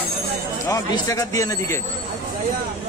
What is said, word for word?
বিশ টাকা দিয়ে এদিকে।